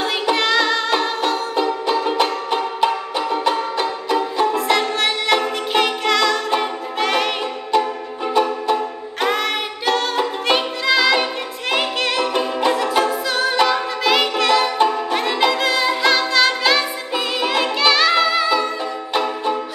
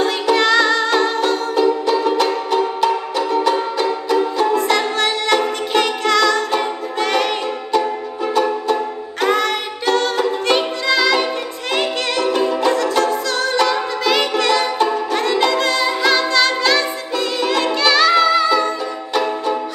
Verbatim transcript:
(no speech)